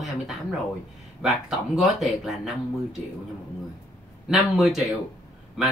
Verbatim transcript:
hai mươi tám rồi. Và tổng gói tiệc là năm mươi triệu nha mọi người. năm mươi triệu. Mà